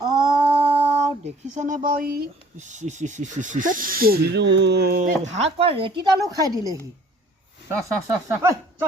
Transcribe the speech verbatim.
আ দেখিছনে বই ভাগ কৰা ৰেটিডালো খাই দিলেহি